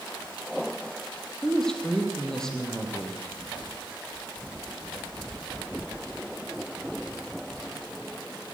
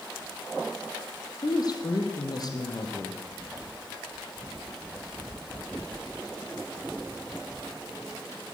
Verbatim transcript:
Who is sleeping us now?